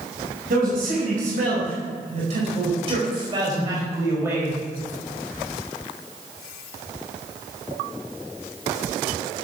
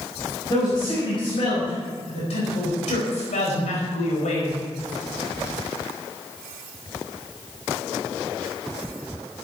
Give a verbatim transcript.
There was a sickening smell, and the tentacles jerked spasmodically away.